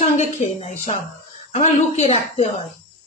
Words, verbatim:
সঙ্গে খেয়ে নেয় সব, আবার লুকিয়ে রাখতে হয়।